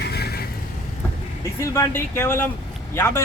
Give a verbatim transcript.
diesel బండి కేవలం యాభై